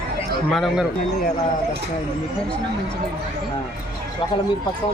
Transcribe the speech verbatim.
madam గారు ఎలా దర్శనం మంచిగా ఒకవేళ మీరు పక్క